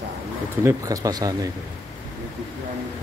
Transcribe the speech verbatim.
Kudune bekas pasane iku.